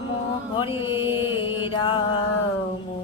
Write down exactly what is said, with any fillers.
Hare Ram.